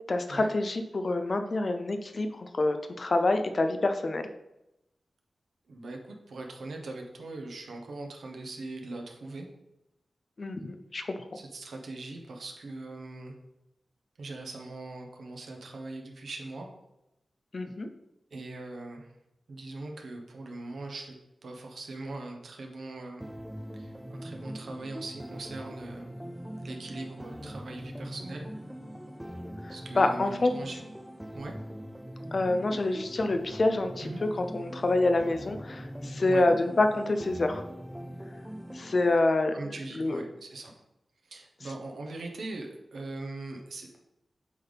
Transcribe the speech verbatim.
ta Ouais. stratégie pour, heu, maintenir un équilibre entre, heu, ton travail et ta vie personnelle? Bah, écoute, pour être honnête avec toi, heu, je suis encore en train d'essayer de la trouver, Mmh. Je comprends. cette stratégie, parce que, hem, j'ai récemment commencé à travailler depuis chez moi Mmh. et heu, disons que pour le moment, je fais pas forcément un très bon, heu, un très bon travail en ce qui concerne, heu, l'équilibre, heu, travail-vie personnelle. Parce que Bah, en fait, malheureusement, j'ai ouais, heu, non, j'allais juste dire le piège un petit peu quand on travaille à la maison, c'est, ouais, heu, de ne pas compter ses heures. C'est, heu, comme tu dis, ouais, le c'est ça. Bah, c en en vérité, hem,